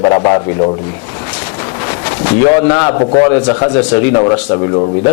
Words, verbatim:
برابر ویلوړ وي یو نه په کور څخه خزه سړی نه ورسته ویلوړ وي